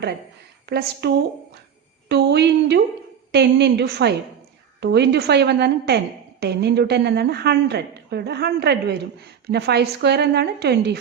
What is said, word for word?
breadth plus two two into ten into five. two into five എന്താണ് ten. ten into ten എന്താണ് hundred. ഇവിടെ hundred വരും. പിന്നെ five square എന്താണ് twenty.